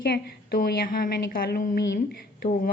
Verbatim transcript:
है, तो यहाँ मैं निकाल लूँ मीन, तो